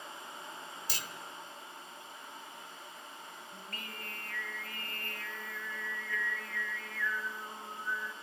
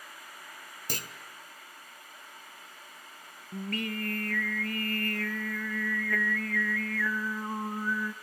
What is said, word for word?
(no speech)